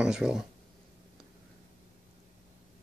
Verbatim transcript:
as well.